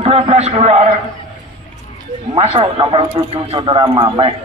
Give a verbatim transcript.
dua belas keluar, masuk nomor tujuh saudara Mameh.